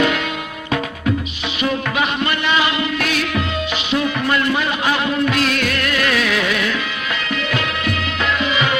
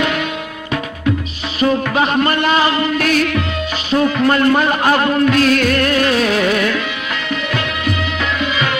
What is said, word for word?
څوک بخمل اغوندي څوک ململ اغوندي